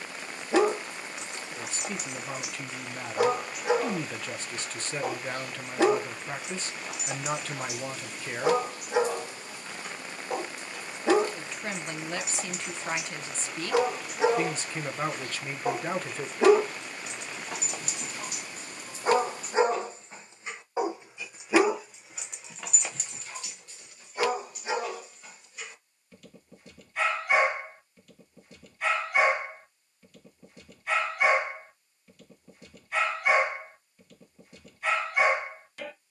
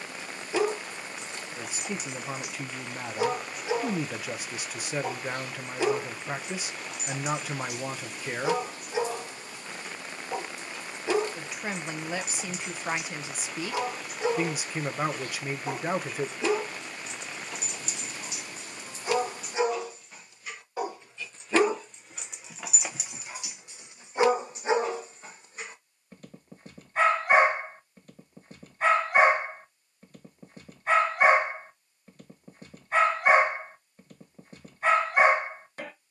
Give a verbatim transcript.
Speaking upon it to you, madam, do me the justice to settle down to my want of practice, and not to my want of care. The trembling lips seemed too frightened to speak. Things came about which made me doubt if it...